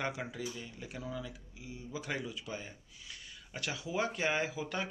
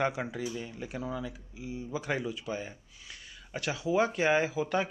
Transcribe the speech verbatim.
Country दे, लेकिन उन्होंने वखरा ही लुच पाया। अच्छा हुआ क्या है, होता